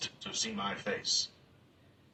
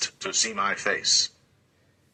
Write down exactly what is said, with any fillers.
to see my face.